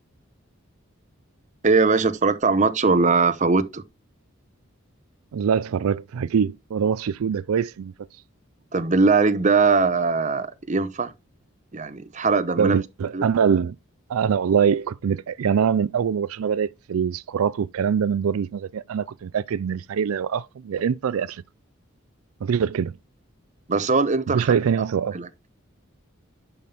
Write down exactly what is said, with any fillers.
ايه يا باشا، اتفرجت على الماتش ولا فوتته؟ لا، اتفرجت اكيد. وده ماتش يفوت؟ ده كويس انه فاتش. طب بالله عليك، ده ينفع يعني يتحرق ده دمنا بال... بالشكل ده؟ انا ال... انا والله كنت مت... يعني انا من اول ما برشلونه بدات في السكورات والكلام ده من دور ال اثنين وثلاثين، انا كنت متاكد ان الفريق اللي هيوقفهم يا انتر يا اتلتيكو. مفيش غير كده. بس هو الانتر مفيش خلي فريق تاني يعرف بالك. يوقفهم.